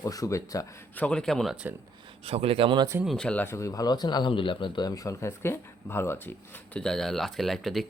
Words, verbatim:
ও শুভেচ্ছা। সকলে কেমন আছেন? সকলে কেমন আছেন? ইনশাল্লাহ আশা করি ভালো আছেন। আলহামদুলিল্লাহ আপনার দোয়া আমি শোন খান আজকে ভালো আছি। তো যা যা আজকে লাইভটা দেখ